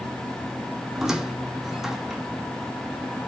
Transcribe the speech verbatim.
(no speech)